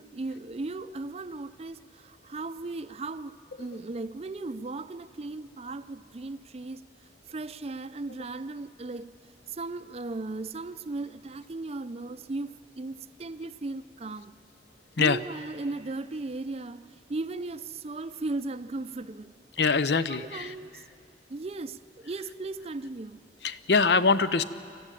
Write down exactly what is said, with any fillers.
You you ever notice how we how mm, like when you walk in a clean park with green trees, fresh air, and random like some uh, some smell attacking your nose, you f- instantly feel calm. Yeah. Meanwhile, in a dirty area, even your soul feels uncomfortable. Yeah, exactly. Sometimes, yes, yes, please continue. Yeah, I wanted to.